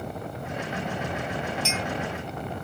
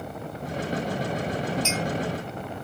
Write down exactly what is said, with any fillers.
(no speech)